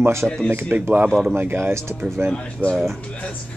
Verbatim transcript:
mush up and make a big blob out of my guys to prevent the